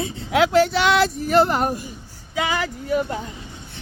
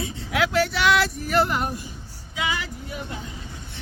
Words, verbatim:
ẹ pé jáàjì yóò bá jáàjì yóò bá